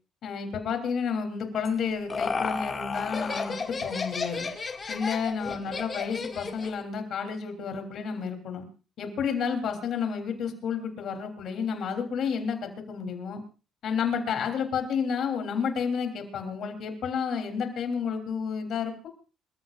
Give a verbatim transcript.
அ இப்ப பார்த்தீங்கன்னா, நம்ம வந்து குழந்தை கைக்குழந்தையா இருந்தா நம்ம விட்டுட்டு போக முடியாது. இல்ல நம்ம நல்ல வயசு பசங்களா இருந்தா காலேஜ் விட்டு வரக்குள்ளயே நம்ம இருக்கணும். எப்படி இருந்தாலும் பசங்க நம்ம வீட்டு ஸ்கூல் விட்டு வர்றக்குள்ளயும் நம்ம அதுக்குள்ளயும் என்ன கத்துக்க முடியுமோ, அ நம்ம ட அதில பார்த்தீங்கன்னா, நம்ம டைம் தான் கேட்பாங்க. உங்களுக்கு எப்பலாம் எந்த டைம் உங்களுக்கு இதா இருக்கோ